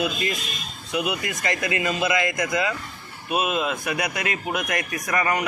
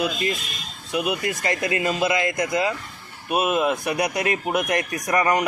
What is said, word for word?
सदोतीस सदोतीस काहीतरी नंबर आहे त्याचा, तो सध्या तरी पुढंच आहे, तिसरा राऊंड